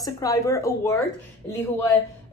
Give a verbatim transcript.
سبسكرايبر اوورد اللي هو